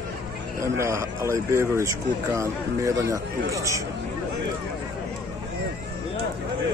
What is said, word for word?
Emrah Alajbegović, Kukan, Medanja, Tukić.